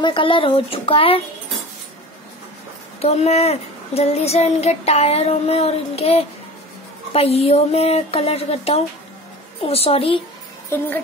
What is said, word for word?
में कलर हो चुका है, तो मैं जल्दी से इनके टायरों में और इनके पहियों में कलर करता हूँ। सॉरी, इनके